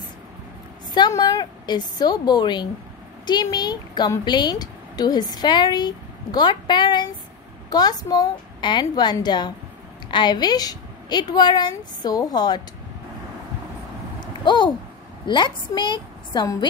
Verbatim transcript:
"Summer is so boring," Timmy complained to his fairy godparents Cosmo and Wanda. "I wish it weren't so hot." "Oh, let's make some